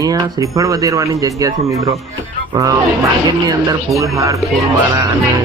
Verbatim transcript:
અહીંયા શ્રીફળ વધેરવાની જગ્યા છે મિત્રો. બાર્ગેનની અંદર ફૂલ હાર, ફૂલ માળા અને